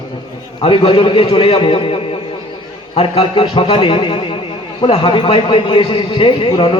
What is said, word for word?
আমি গজল গিয়ে চলে যাব। আর কালকে সকালে বলে হাবিব ভাইকে নিয়ে এসেছি সেই পুরানো